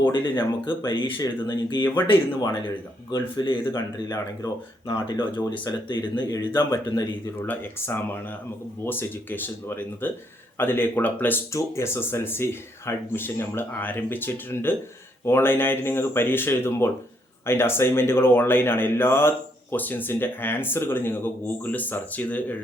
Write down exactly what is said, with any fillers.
ബോർഡിൽ നമുക്ക് പരീക്ഷ എഴുതുന്നത് നിങ്ങൾക്ക് എവിടെ ഇരുന്ന് വേണമെങ്കിലും എഴുതാം. ഗൾഫിൽ ഏത് കൺട്രിയിലാണെങ്കിലോ നാട്ടിലോ ജോലി സ്ഥലത്ത് ഇരുന്ന് എഴുതാൻ പറ്റുന്ന രീതിയിലുള്ള എക്സാമാണ് നമുക്ക് ബോസ് എഡ്യൂക്കേഷൻ എന്ന് പറയുന്നത്. അതിലേക്കുള്ള plus two S S L C admission നമ്മൾ ആരംഭിച്ചിട്ടുണ്ട്. ഓൺലൈനായിട്ട് നിങ്ങൾക്ക് പരീക്ഷ എഴുതുമ്പോൾ അതിൻ്റെ അസൈൻമെൻറ്റുകൾ ഓൺലൈനാണ്. എല്ലാ ക്വസ്റ്റ്യൻസിൻ്റെ ആൻസറുകൾ നിങ്ങൾക്ക് ഗൂഗിളിൽ സെർച്ച് ചെയ്ത്